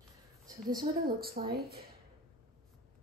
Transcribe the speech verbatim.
So this is what it looks like.